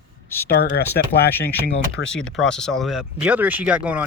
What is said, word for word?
start or step flashing, shingle, and proceed the process all the way up. The other issue you got going on